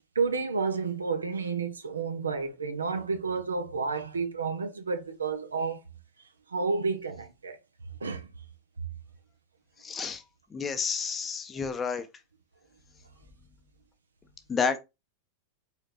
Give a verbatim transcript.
Today was important in its own quiet way, not because of what we promised, but because of how we connected. Yes, you're right. That